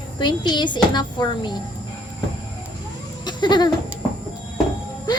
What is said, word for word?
twenty is enough for me.